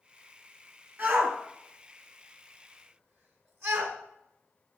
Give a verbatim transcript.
(no speech)